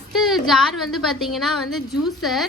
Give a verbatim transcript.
first jar வந்து பார்த்திங்கன்னா வந்து ஜூஸர்